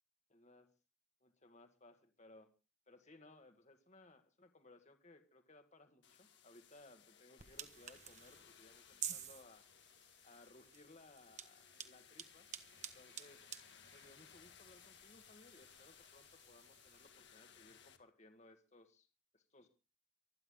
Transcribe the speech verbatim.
es más, mucho más fácil, pero, pero sí, ¿no? Eh, Pues es una, es una conversación que creo que da para mucho. Ahorita te tengo que retirar a comer porque ya me está empezando a, a rugir la, la tripa. Entonces, pues me dio mucho gusto hablar contigo, Samuel, y espero que pronto podamos tener la oportunidad de seguir compartiendo estos, estos